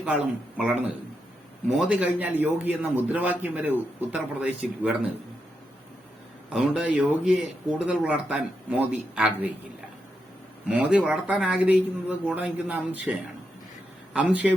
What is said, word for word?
ും വളർന്നു കഴിഞ്ഞു. മോദി കഴിഞ്ഞാൽ യോഗി എന്ന മുദ്രാവാക്യം വരെ ഉത്തർപ്രദേശിൽ ഉയർന്നു കഴിഞ്ഞു. അതുകൊണ്ട് യോഗിയെ കൂടുതൽ വളർത്താൻ മോദി ആഗ്രഹിക്കില്ല. മോദി വളർത്താൻ ആഗ്രഹിക്കുന്നത് കൂടെ നിൽക്കുന്ന അമിത്ഷയാണ്. അമിത്ഷ